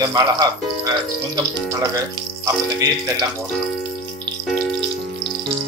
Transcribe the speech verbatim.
மிளகா சுந்தம் மிளகு, அப்புறம் இந்த வேப்பில எல்லாம் போடணும்.